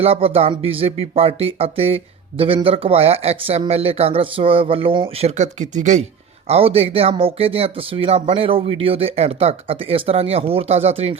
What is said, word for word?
ਜ਼ਿਲ੍ਹਾ ਪ੍ਰਧਾਨ BJP party ਅਤੇ Davinder ਘਵਾਇਆ X M L A Congress ਵੱਲੋਂ ਸ਼ਿਰਕਤ ਕੀਤੀ ਗਈ। आओ देखते हैं मौके ਦੀਆਂ ਤਸਵੀਰਾਂ। बने रहो वीडियो के एंड तक ਅਤੇ इस तरह ਦੀਆਂ ਹੋਰ ਤਾਜ਼ਾ ਤਰੀਨ